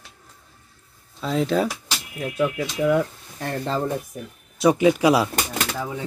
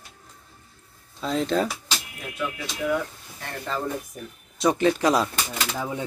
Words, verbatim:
আর এটা chocolate colour double XL chocolate colour double